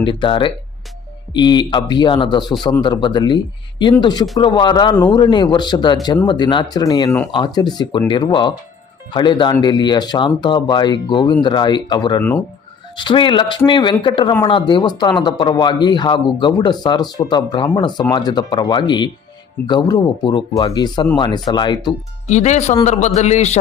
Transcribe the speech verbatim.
ಕೊಂಡಿದ್ದಾರೆ. ಈ ಅಭಿಯಾನದ ಸುಸಂದರ್ಭದಲ್ಲಿ ಇಂದು ಶುಕ್ರವಾರ ನೂರನೇ ವರ್ಷದ ಜನ್ಮ ದಿನಾಚರಣೆಯನ್ನು ಆಚರಿಸಿಕೊಂಡಿರುವ ಹಳೆದಾಂಡೇಲಿಯ ಶಾಂತಾಬಾಯಿ ಗೋವಿಂದರಾಯ್ ಅವರನ್ನು ಶ್ರೀ ಲಕ್ಷ್ಮೀ ವೆಂಕಟರಮಣ ದೇವಸ್ಥಾನದ ಪರವಾಗಿ ಹಾಗೂ ಗೌಡ ಸಾರಸ್ವತ ಬ್ರಾಹ್ಮಣ ಸಮಾಜದ ಪರವಾಗಿ ಗೌರವಪೂರ್ವಕವಾಗಿ ಸನ್ಮಾನಿಸಲಾಯಿತು. ಇದೇ ಸಂದರ್ಭದಲ್ಲಿ